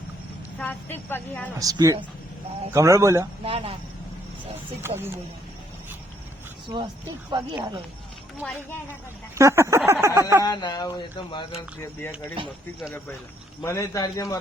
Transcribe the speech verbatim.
સાત્વિક પગી હાલો speed કમળ બોલ્યો ના ના સાત્વિક પગી બોલ્યો સ્વસ્તિક પગી હાલો મારી જાય ના કરતા ના ના એ તો મારા બે ઘડી મસ્તી કરે પહેલા મને તારી જેમ